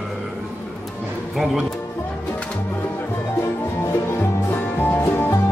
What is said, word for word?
vendredi.